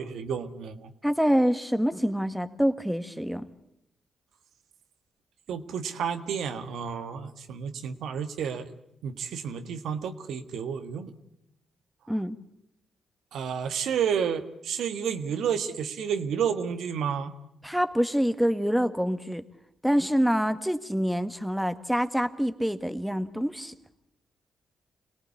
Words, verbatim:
可以用。嗯，它在什么情况下都可以使用？又不插电啊，什么情况？而且你去什么地方都可以给我用。嗯，呃，是是一个娱乐系，是一个娱乐工具吗？它不是一个娱乐工具，但是呢，这几年成了家家必备的一样东西。